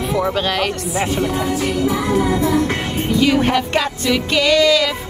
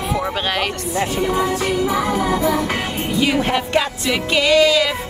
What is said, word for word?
voorbereid. You have got to give.